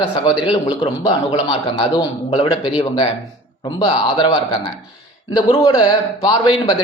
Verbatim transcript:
சகோதரிகள் உங்களுக்கு ரொம்ப அனுகூலமாக இருக்காங்க. அதுவும் உங்களை விட பெரியவங்க ரொம்ப ஆதரவாக இருக்காங்க. இந்த குருவோட பார்வைன்னு